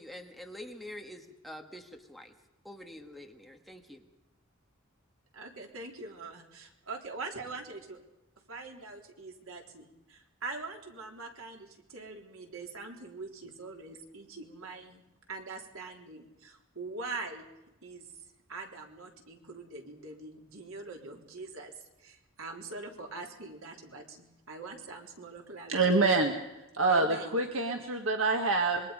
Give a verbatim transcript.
And, and Lady Mary is uh, Bishop's wife. Over to you, Lady Mary. Thank you. Okay, thank you. Uh, okay, what I wanted to find out is that I want Mama Candy to tell me there's something which is always itching my understanding. Why is Adam not included in the genealogy of Jesus? I'm sorry for asking that, but I want some smaller clarity. Amen. Uh, the quick answer that I have